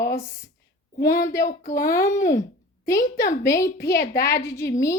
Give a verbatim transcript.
Quando eu clamo, tem também piedade de mim.